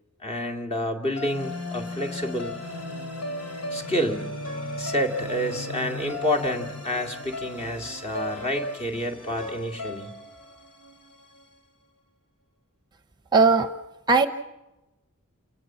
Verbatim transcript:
and uh, building a flexible skill set is an important as picking as uh, right career path initially. Uh, I